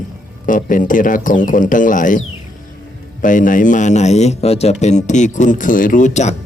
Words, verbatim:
ก็เป็นที่รักของคนทั้งหลายไปไหนมาไหนก็จะเป็นที่คุ้นเคยรู้จัก